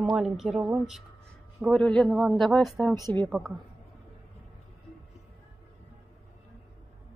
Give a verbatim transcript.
Маленький рулончик. Говорю, Лена Ивановна, давай оставим себе пока.